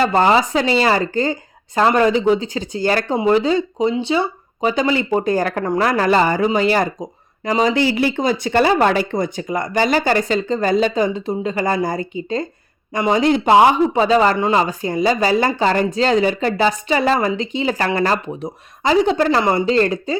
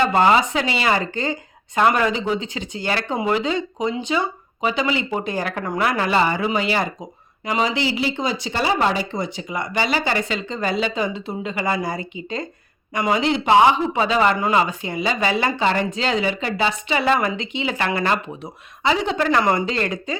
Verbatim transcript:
வாசனையாக இருக்குது. சாம்பார் வந்து கொதிச்சிருச்சு. இறக்கும்பொழுது கொஞ்சம் கொத்தமல்லி போட்டு இறக்கணும்னா நல்லா அருமையாக இருக்கும். நம்ம வந்து இட்லிக்கும் வச்சுக்கலாம், வடைக்கும் வச்சுக்கலாம். வெள்ளை கரைசலுக்கு வெள்ளத்தை வந்து துண்டுகளாக நறுக்கிட்டு நம்ம வந்து இது பாகு பதம் வரணும்னு அவசியம் இல்லை. வெள்ளம் கரைஞ்சி அதில் இருக்க டஸ்டெல்லாம் வந்து கீழே தங்கினா போதும். அதுக்கப்புறம் நம்ம வந்து எடுத்து